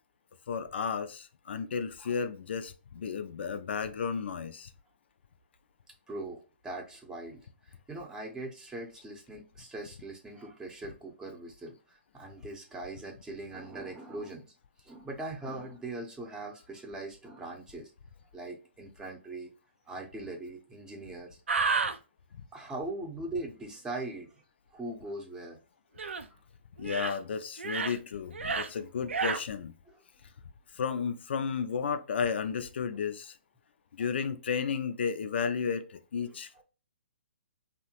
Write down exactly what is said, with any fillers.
for hours until fear just be a ba- background noise. Bro, that's wild. You know, I get stressed listening stressed listening to pressure cooker whistle and these guys are chilling under explosions. But I heard they also have specialized branches like infantry, artillery, engineers. How do they decide who goes where? Yeah, that's really true. That's a good question. From from what I understood is during training they evaluate each